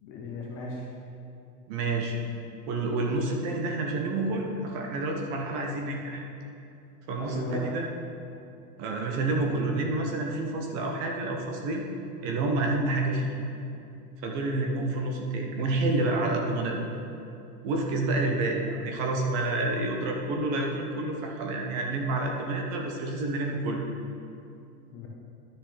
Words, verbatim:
إيه، ماشي. ماشي. وال... والنص التاني ده احنا مش هنلمه كله، احنا خ... احنا دلوقتي في مرحلة عايزين ننجح. فالنص التاني ايوه. ده آه، مش هنلمه كله، نلم مثلا فيه فصل او حاجة او فصلين اللي هم اهم حاجة فيه، فدول اللي نلمهم في النص التاني ونحل بقى على قد ما نقدر، وافكس بقى للباقي يعني، خلاص ما يدرك كله لا يدرك كله، فخلاص يعني هنلم على قد ما نقدر بس مش لازم نلم كله.